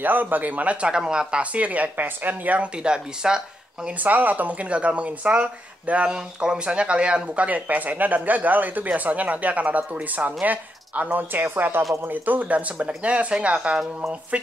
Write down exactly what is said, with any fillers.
Bagaimana cara mengatasi React P S N yang tidak bisa menginstal atau mungkin gagal menginstal. Dan kalau misalnya kalian buka React P S N-nya dan gagal, itu biasanya nanti akan ada tulisannya unknown C F W atau apapun itu. Dan sebenarnya saya nggak akan mengfix